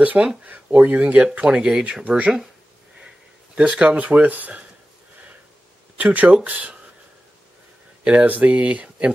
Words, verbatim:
this one, or you can get twenty gauge version. This comes with two chokes. It has the